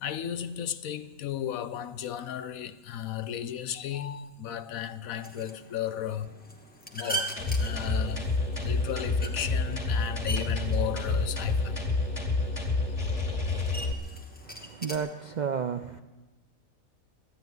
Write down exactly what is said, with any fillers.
I used to stick to uh, one genre uh, religiously, but I am trying to explore uh, more uh, literary fiction and even more uh, sci-fi. That's uh,